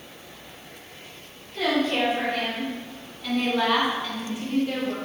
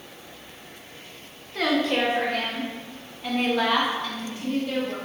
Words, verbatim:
I don't care for him. And they laughed and continued their work.